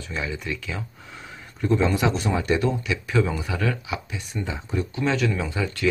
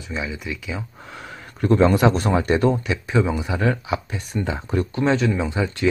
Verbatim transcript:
나중에 알려드릴게요. 그리고 명사 구성할 때도 대표 명사를 앞에 쓴다. 그리고 꾸며주는 명사를 뒤에